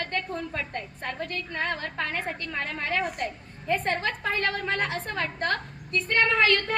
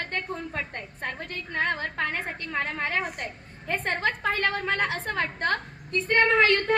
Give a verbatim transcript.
मध्ये खून पडतायत, सार्वजनिक नळावर पाण्यासाठी मारामाऱ्या होत आहेत. हे सर्वच पाहिल्यावर मला असं वाटतं तिसऱ्या महायुद्ध